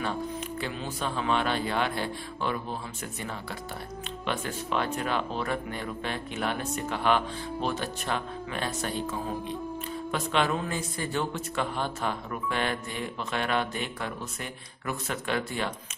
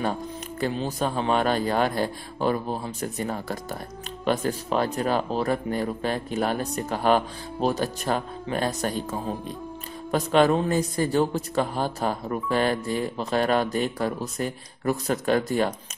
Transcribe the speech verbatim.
कि मूसा हमारा यार है और वो हमसे जिना करता है। बस इस फाजरा औरत ने रुपए की लालच से कहा, बहुत अच्छा, मैं ऐसा ही कहूँगी। बस कारून ने इससे जो कुछ कहा था रुपए दे वगैरह देकर उसे रुखसत कर दिया